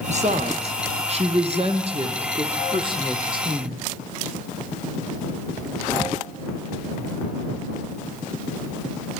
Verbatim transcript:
Besides, she resented the personal team.